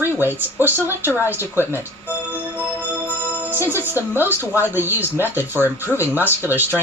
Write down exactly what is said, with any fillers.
free weights, or selectorized equipment. Since it's the most widely used method for improving muscular strength,